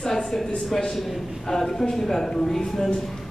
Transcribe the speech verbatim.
Sidestep this question, uh, the question about bereavement.